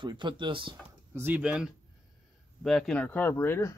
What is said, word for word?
So we put this Z-bend back in our carburetor.